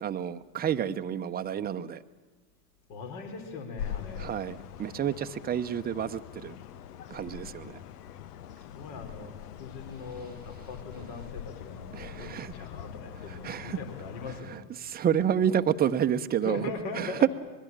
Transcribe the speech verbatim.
あの、海外でも今話題なので、話題ですよね、あれ。はい、めちゃめちゃ世界中でバズってる感じですよね。すごい、あの、当日の活発な男性たちが、なんか、ジャーとかやってるの見たことありますね。それは見たことないですけど